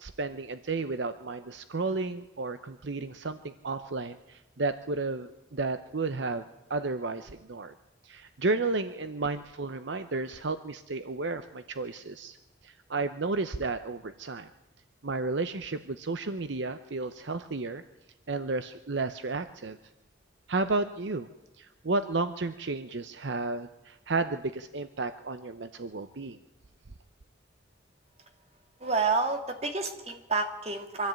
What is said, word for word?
spending a day without mindless scrolling or completing something offline that would have that would have otherwise ignored. Journaling and mindful reminders help me stay aware of my choices. I've noticed that over time, my relationship with social media feels healthier and less, less reactive. How about you? What long term changes have had the biggest impact on your mental well being? Well, the biggest impact came from